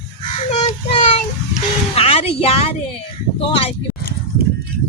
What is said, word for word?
अरे यार तो आइसक्रीम